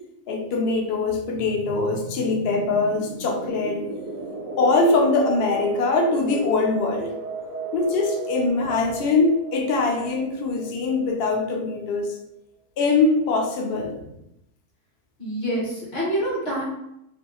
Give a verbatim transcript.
like tomatoes, potatoes, chili peppers, chocolate, all from the America to the old world. You just imagine Italian cuisine without tomatoes. Impossible. Yes, and you know that